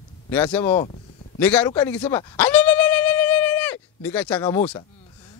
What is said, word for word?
Nikasema, nikaruka nikisema, nikachangamusa.